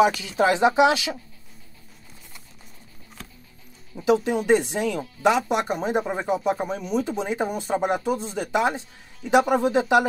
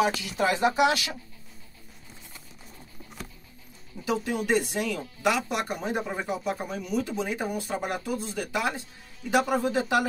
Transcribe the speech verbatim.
Parte de trás da caixa. Então tem um desenho da placa-mãe, dá pra ver que é uma placa-mãe muito bonita. Vamos trabalhar todos os detalhes. E dá pra ver o detalhe